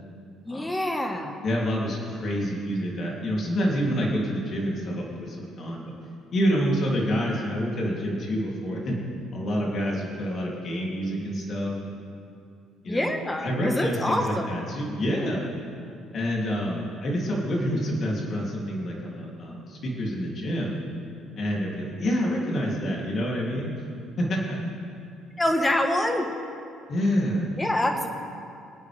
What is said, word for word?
Yeah. They have a lot of this crazy music that, you know, sometimes even when I go to the gym and stuff, I'll put something on, but even amongst other guys, you know, I worked at a gym too before, and a lot of guys would play a lot of game music and stuff, and, you know, I Yeah, 'cause it's recognize things like awesome. that too. Yeah, and, um, I even saw women would sometimes put on something like on the, um, speakers in the gym, and they'll be like, "Yeah, I recognize that." You know what I mean? Oh, that one? Yeah. Yeah, abso